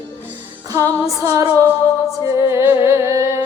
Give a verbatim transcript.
감사로 제